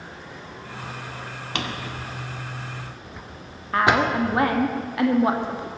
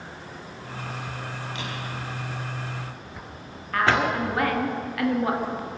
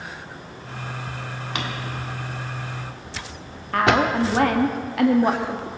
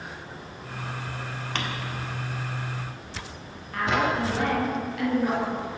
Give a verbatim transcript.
How and when and in what